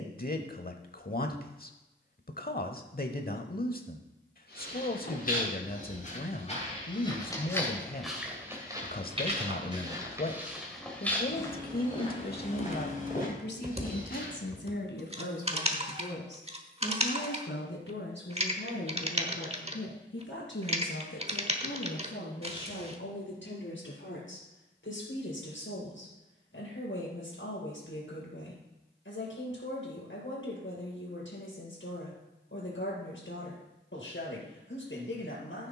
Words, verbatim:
They did collect quantities because they did not lose them. Squirrels who bury their nuts in the ground lose more than half because they cannot remember the place. The squirrel's keen intuition and love had perceived the intense sincerity of Dora's welcome to Doris. And he knew as well that Doris was entirely without love for him. He thought to himself that to a common fellow must shine only the tenderest of hearts, the sweetest of souls, and her way must always be a good way. As I came toward you, I wondered whether you were Tennyson's Dora or the gardener's daughter. Shouting, "Who's been digging up my